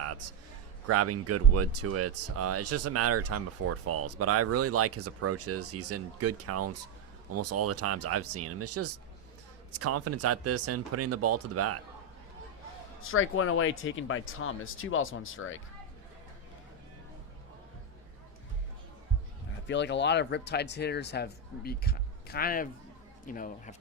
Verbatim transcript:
that. Grabbing good wood to it. Uh, it's just a matter of time before it falls. But I really like his approaches. He's in good counts almost all the times I've seen him. It's just it's confidence at this and putting the ball to the bat. Strike one away, taken by Thomas. Two balls, one strike. I feel like a lot of Riptides hitters have be kind of, you know, have